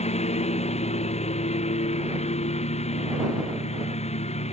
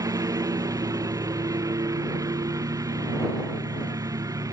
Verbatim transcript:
(no speech)